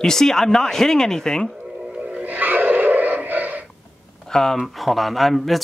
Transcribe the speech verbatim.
You see, I'm not hitting anything. Um, hold on, I'm, it's